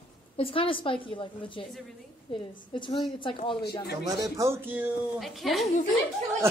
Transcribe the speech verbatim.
It's kind of spiky, like legit. Is it really? It is. It's really. It's like all the way down. Don't let it poke you. I can't.